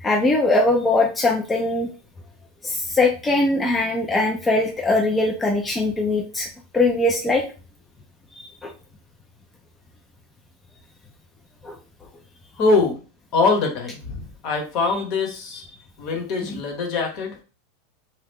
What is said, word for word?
Have you ever bought something second hand and felt a real connection to its previous life? Oh, all the time. I found this vintage leather jacket